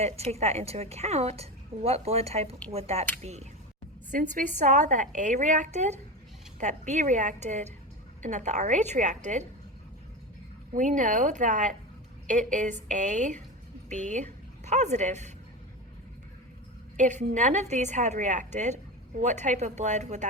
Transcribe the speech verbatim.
take that into account, what blood type would that be? Since we saw that A reacted, that B reacted, and that the R H reacted, we know that it is A B positive. If none of these had reacted, what type of blood would that